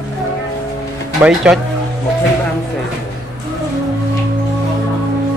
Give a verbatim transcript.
bay cho một